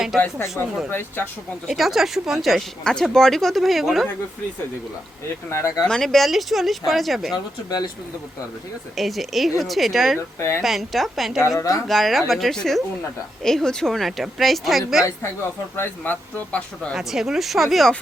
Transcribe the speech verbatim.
price থাকবে আমার price চারশো পঞ্চাশ এটা চারশো পঞ্চাশ আচ্ছা বডি কত ভাই এগুলো বডি থাকবে ফ্রি সাইজ এগুলো এই একটা নাইরা কাট মানে বিয়াল্লিশ চুয়াল্লিশ পরা যাবে সর্বোচ্চ বিয়াল্লিশ পর্যন্ত পড়তে পারবে ঠিক আছে এই যে এই হচ্ছে এটার প্যান্টটা প্যান্টটা কিন্তু গারারা বাটার সিল্ক ওড়নাটা এই হচ্ছে ওড়নাটা প্রাইস থাকবে প্রাইস থাকবে অফার প্রাইস মাত্র পাঁচশো টাকা আচ্ছা এগুলো সবই